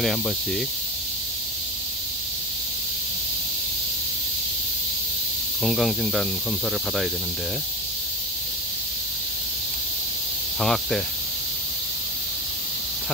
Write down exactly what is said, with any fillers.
한 번씩 건강진단 검사를 받아야 되는데, 방학 때